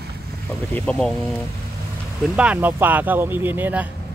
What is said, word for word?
วิถีประมงพื้นบ้านมาฝากครับผม อี พี นี้นะ